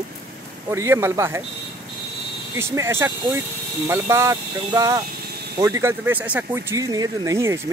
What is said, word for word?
और ये मलबा है, इसमें ऐसा कोई मलबा, कूड़ा, पॉलिटिकल वेस्ट ऐसा कोई चीज़ नहीं है जो नहीं है इसमें।